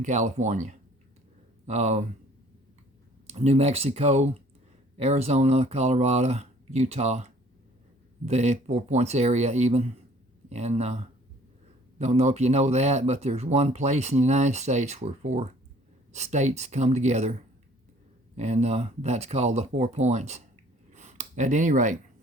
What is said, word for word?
California. Uh, New Mexico, Arizona, Colorado, Utah, the Four Points area even. And uh, don't know if you know that, but there's one place in the United States where four states come together, and uh, that's called the Four Points. At any rate,